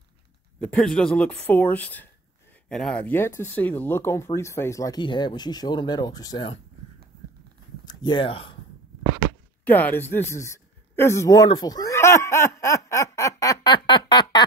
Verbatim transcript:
The picture doesn't look forced. And I have yet to see the look on Preet's face like he had when she showed him that ultrasound. Yeah. God, this, this is, this is wonderful.